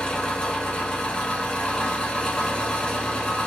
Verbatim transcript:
(no speech)